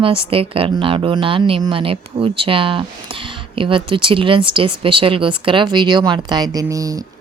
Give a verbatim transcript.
ನಮಸ್ತೆ ಕರ್ನಾಡು, ನಾನು ನಿಮ್ಮನೆ ಪೂಜಾ. ಇವತ್ತು ಚಿಲ್ಡ್ರನ್ಸ್ ಡೇ ಸ್ಪೆಷಲ್ಗೋಸ್ಕರ ವಿಡಿಯೋ ಮಾಡ್ತಾ ಇದ್ದೀನಿ.